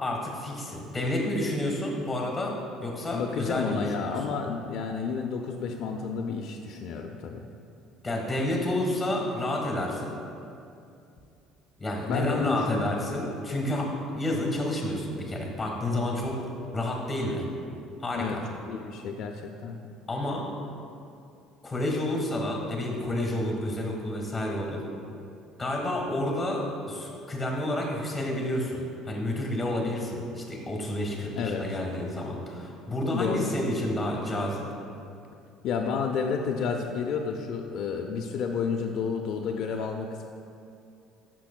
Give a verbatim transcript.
Artık fixsin. Devlet mi düşünüyorsun bu arada yoksa özel Bakacağım mi ona ya düşünüyorsun? ama yani yine dokuz beş mantığında bir iş düşünüyorum tabii. Yani devlet olursa rahat edersin. Yani Ben de neden öyle rahat düşünüyorum. edersin? Çünkü ha- yazın çalışmıyorsun bir kere. Baktığın zaman çok rahat değil mi? Evet, Harika. çok iyi bir şey gerçekten. Ama kolej olursa da ne bileyim kolej olur, özel okul vesaire olur. Galiba orada kıdemli olarak yükselebiliyorsun. Hani müdür bile olabilirsin. İşte otuz beş kırk yaşına Evet. geldiğin zaman. Burada hangisi Doğru. senin için daha cazip? Ya bana devlet de cazip geliyor da şu e, bir süre boyunca Doğu Doğu'da görev almak